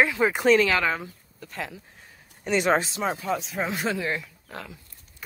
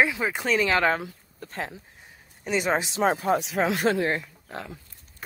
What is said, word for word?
We're cleaning out um, the pen. And these are our smart pots from when we were um,